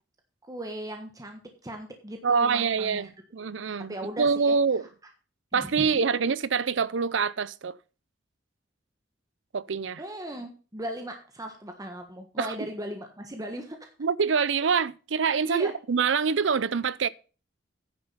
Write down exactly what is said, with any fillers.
Kue yang cantik-cantik gitu Oh iya iya. namanya. Mhm. Tapi ya Itu udah sih. pasti harganya sekitar tiga puluh ke atas tuh. Kopinya. Hmm, dua puluh lima. Salah tebakan kamu. Mulai dari dua puluh lima. Masih dua puluh lima. Masih dua puluh lima. Kirain sana Iya. di Malang itu kalau udah tempat kayak